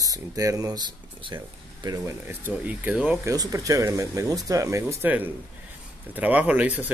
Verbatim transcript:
internos, o sea, pero bueno, esto y quedó quedó súper chévere. Me, me gusta me gusta el, el trabajo. Le hice hacer